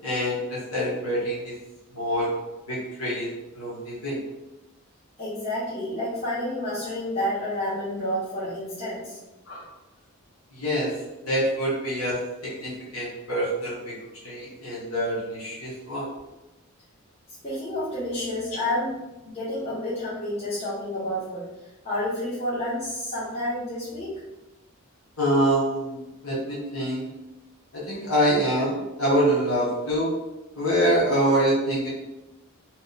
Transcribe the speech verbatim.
and celebrating these small victories along the way. Yes, that would be a significant personal victory and a delicious one. Um, let me think. I think I am. I would love to. Where uh, what do you think